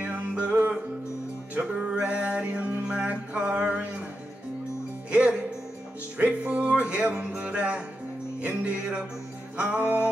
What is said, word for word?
Took a ride in my car and I headed straight for heaven, but I ended up home.